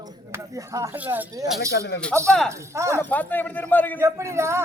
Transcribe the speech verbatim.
அப்பா உன்னை பார்த்தா எப்படி தெரியுமா இருக்கு? எப்படிடா?